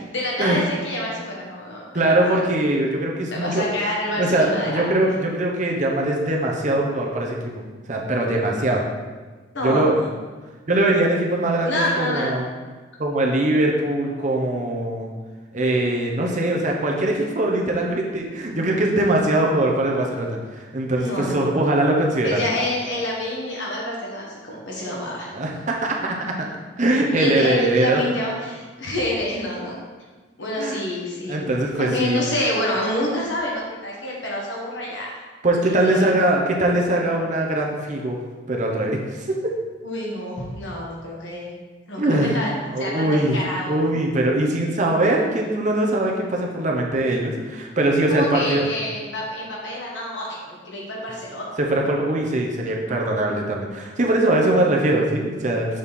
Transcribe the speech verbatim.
De la nada decir que ya va a escuela, no. Claro, porque yo creo que es Te va a mucho, sacar, va a o ser sea, yo creo, madera. yo creo que llamar es demasiado jugador para ese equipo, o sea, pero demasiado. Yo lo, No. yo le vería en equipos más No, grandes no, no. como, como el Liverpool, como, eh, no sé, o sea, cualquier equipo literalmente, yo creo que es demasiado jugador para el Barcelona. Entonces, pues o- No. ojalá lo Decía, consideraran. el, el Lamine ama el Barcelona, así como que se lo amaba. El El, el, el heredero. Lamine ya. No, no. Bueno, sí, sí. Entonces, pues Aunque no sí. sé, bueno, uno nunca sabe, ¿no? ¿Qué tal que el pelado se aburra ya? Pues, ¿qué tal les haga, qué tal les haga una gran Figo, pero otra vez? Uy, no, no, no creo que, no creo que la, sea tan Uy, descarado. uy, pero y sin saber que uno no sabe qué pasa por la mente de ellos. Pero sí, o sea, el Como que, partido que Mbappé, Mbappé diga, no, yo quiero ir para el Barcelona. se fuera por. Uy, sí, sería imperdonable también. Sí, por eso a eso me refiero, sí. O sea,